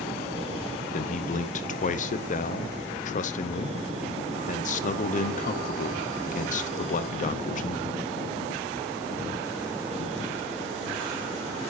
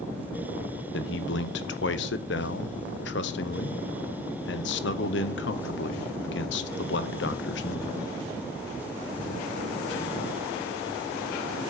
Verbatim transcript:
Then he blinked twice at Val, trustingly, and snuggled in comfortably against the Black Doctor's neck.